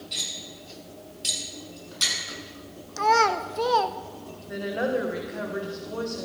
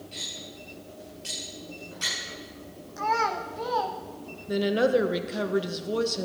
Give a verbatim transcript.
Then another recovered his voice